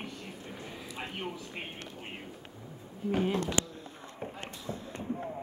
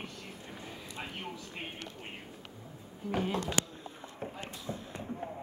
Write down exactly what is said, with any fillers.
見えない。